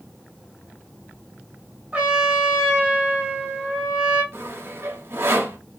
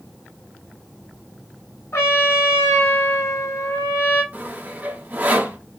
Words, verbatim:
(no speech)